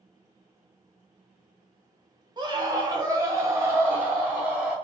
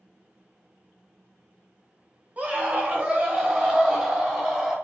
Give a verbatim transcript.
(no speech)